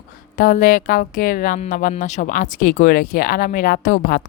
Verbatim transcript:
তাহলে কালকের রান্না বান্না সব আজকেই করে রাখি, আর আমি রাতেও ভাত